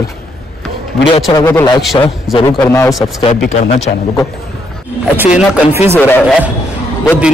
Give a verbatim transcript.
Video अच्छा लगा तो लाइक शेयर जरूर करना और सब्सक्राइब भी करना चैनल को। एक्चुअली ना कंफ्यूज हो रहा है बहुत दिन